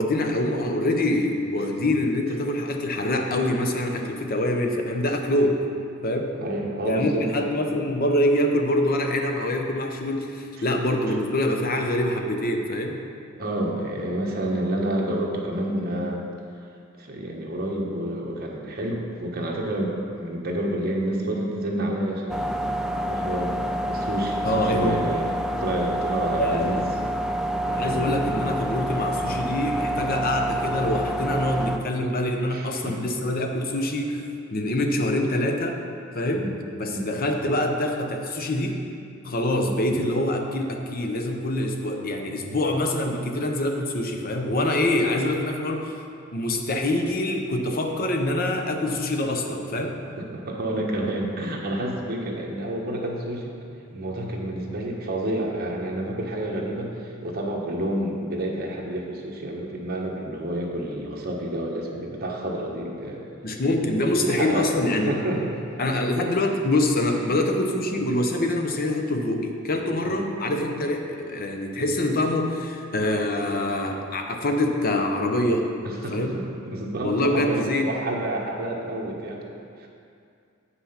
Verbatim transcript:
واخدين حقوقهم اوريدي، واخدين ان انت تاكل الحاجات الحراق قوي مثلا، اكل فيه توابل، فاهم؟ ده اكلهم، فاهم؟ ايوه يعني هو ممكن حد مثلا من بره يجي ياكل برضه ورق عنب او ياكل محشي بط- لا برضه بالنسبه له يبقى في حاجه غريبه حبتين، فاهم؟ اه يعني مثلا اللي انا جربته كمان آه، في يعني قريب و- وكان حلو، وكان على فكرة من التجارب اللي هي الناس فضلت تزن عليا عشان هو السوشي اه السوشي ايوه. طلع اختراع انا لذيذ. عايز اقول لك ان انا تجربتي مع السوشي دي محتاجه قعده كده لوحدنا نقعد نتكلم بقى، لان انا اصلا لسه بادئ اكل سوشي من قيمه شهرين ثلاثه، فاهم؟ بس دخلت بقى الدخله بتاعت السوشي دي، خلاص بقيت اللي هو اكيل اكيل لازم كل اسبوع، يعني اسبوع مثلا بالكتير انزل اكل سوشي، فاهم؟ وانا ايه عايز اقول لك إن انا في الأول مستحيل كنت افكر ان انا اكل سوشي ده اصلا، فاهم؟ وانا كمان انا حاسس بيك، لان اول مره اكلت سوشي الموضوع كان بالنسبه لي فظيع. يعني انا باكل حاجه غريبه، وطبعا كلهم بدايه اي حد بياكل سوشي يا بنت المقلب اللي هو ياكل الوصابي ده، ولا اسمه ايه بتاع الخضره دي اللي مش ممكن، ده مستحيل الحراق. اصلا يعني. انا لحد دلوقتي بص، انا بدات اكل سوشي والوسابي ده انا مستحيل احطه في بوقي، كلته مره عارف انت ريح- يعني تحس ان طعمه آه ع- فردة عربيه، فاهم؟ بالظبط والله بجد اه، زيت. وحرق حرقت قوي يعني.